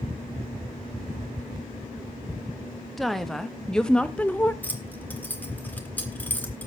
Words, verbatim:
Diva, you've not been hurt?